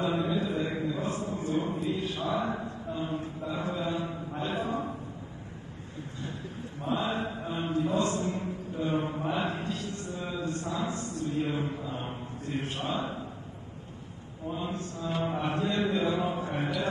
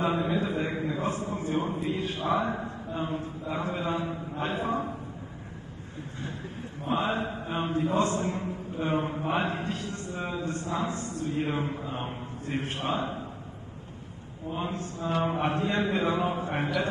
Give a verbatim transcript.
Dann im Endeffekt eine Kostenfunktion wie Strahl, ähm, da haben wir dann Alpha mal ähm, die Kosten ähm, mal die dichteste Distanz zu ihrem ähm, Zwiebelstrahl und ähm, addieren wir dann noch ein